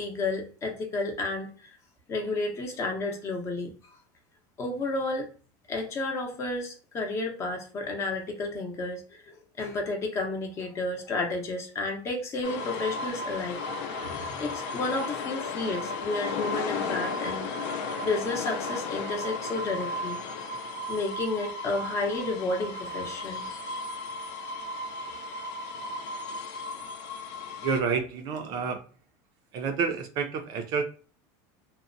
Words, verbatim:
legal, ethical, and regulatory standards globally. Overall, H R offers career paths for analytical thinkers, empathetic communicators, strategists, and tech savvy professionals alike. It's one of the few fields where human impact and business success intersect so directly, making it a highly rewarding profession. You're right. You know, uh, another aspect of H R